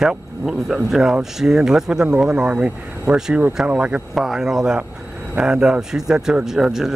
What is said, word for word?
helped, you know, she enlisted with the Northern Army, where she was kind of like a spy and all that. And uh, she said to her,